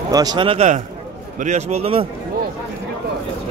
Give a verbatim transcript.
Yosh qanaqa? bir yosh bo'ldimi?